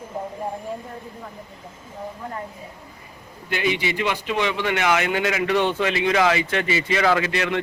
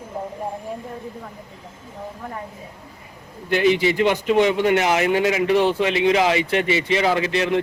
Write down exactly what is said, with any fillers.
ഈ ചേച്ചി ഫസ്റ്റ് പോയപ്പോ തന്നെ ആദ്യം തന്നെ രണ്ടു ദിവസം അല്ലെങ്കിൽ ഒരു ആഴ്ച ചേച്ചിയെ ടാർഗറ്റ് ചെയ്യായിരുന്നു